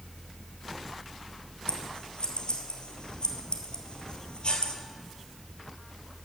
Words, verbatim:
(no speech)